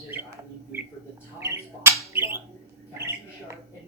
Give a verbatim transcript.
I need you for the top spot. Cassie Sharp and